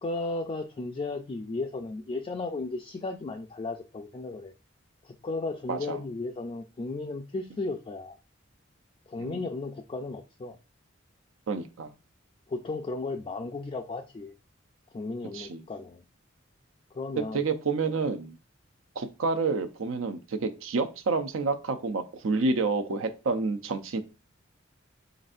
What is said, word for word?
국가가 존재하기 위해서는 예전하고 이제 시각이 많이 달라졌다고 생각을 해. 국가가 맞아. 존재하기 위해서는 국민은 필수 요소야. 국민이 없는 국가는 없어. 그러니까. 보통 그런 걸 망국이라고 하지. 국민이 없는 그치. 국가는. 근데 그러면 되게 보면은 국가를 보면은 되게 기업처럼 생각하고 막 굴리려고 했던 정치